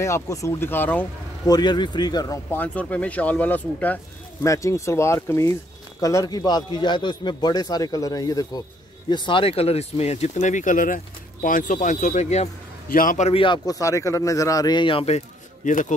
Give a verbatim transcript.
मैं आपको सूट दिखा रहा हूँ, कोरियर भी फ्री कर रहा हूँ। पाँच सौ रुपये में शाल वाला सूट है, मैचिंग सलवार कमीज़। कलर की बात की जाए तो इसमें बड़े सारे कलर हैं, ये देखो ये सारे कलर इसमें हैं, जितने भी कलर हैं पाँच सौ पाँच सौ रुपये के हैं। यहाँ पर भी आपको सारे कलर नज़र आ रहे हैं। यहाँ पे ये देखो